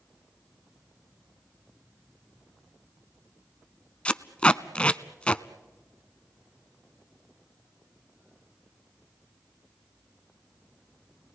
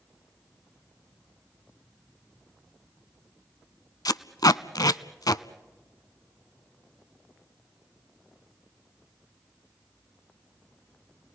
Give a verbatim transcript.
(no speech)